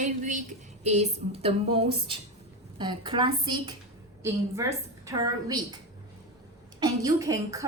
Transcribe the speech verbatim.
wig is the most uh, classic inverter wig, and you can cut